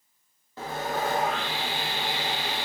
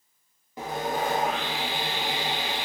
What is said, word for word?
(no speech)